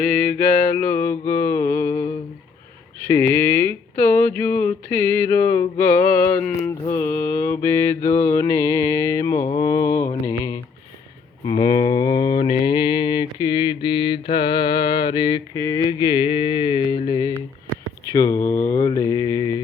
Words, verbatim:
হয়ে গেল গো সিক্ত যুথির গন্ধ বেদনে মনে মনে কি দ্বিধা রেখে গেলে চলে।